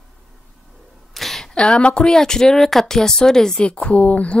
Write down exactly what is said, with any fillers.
Amakuru yacu rero reka tuyasoreze ku